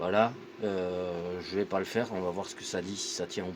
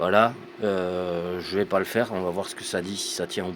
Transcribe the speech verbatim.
Voilà, euh, je vais pas le faire, on va voir ce que ça dit, si ça tient ou